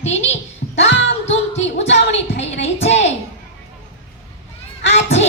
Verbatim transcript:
તેની ધામધૂમથી ઉજવણી થઈ રહી છે. આ છે